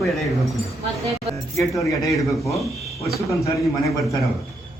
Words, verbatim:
ಎಡೆ ಇಡಬೇಕು ಟಿಕೆಟ್ ಅವ್ರಿಗೆ ಎಡೆ ಇಡಬೇಕು ವರ್ಷಕ್ಕೊಂದ್ಸಾರಿ ನಿಮ್ಮ ಮನೆಗೆ ಬರ್ತಾರೆ ಅವರು